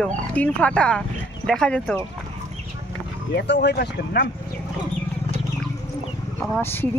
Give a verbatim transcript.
Tin ফাটা দেখা যেত। এত হয়ে পাস কেন নাম আবার সিঁড়ি